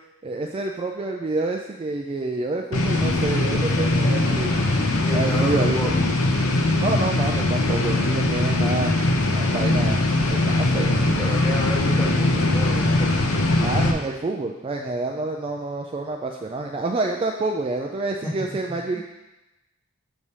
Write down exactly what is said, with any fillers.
Eh, Ese es el propio del video ese que, que yo de fútbol no sé, yo no sé ni eso. Ya no digo algo. No, no, mano, tampoco, sí, no tiene nada, nada, vaina de casa, pero que a ver, ah, en el fútbol, no, en realidad no, no, no son apasionados ni nada. O sea, yo tampoco, ya no te voy a decir que yo soy el mayor